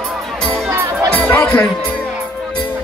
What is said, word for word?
Okay.